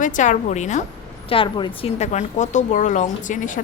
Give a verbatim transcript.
চার ভরি না, চার ভরি। চিন্তা করেন কত বড় লং চেন, এর সাথে